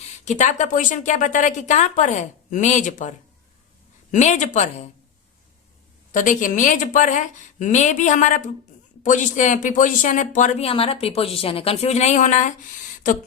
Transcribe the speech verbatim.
किताब का पोजीशन क्या बता रहा है कि कहां पर है, मेज पर, मेज पर है। तो देखिए मेज पर है, में भी हमारा प्रीपोजिशन है, पर भी हमारा प्रीपोजिशन है, कंफ्यूज नहीं होना है। तो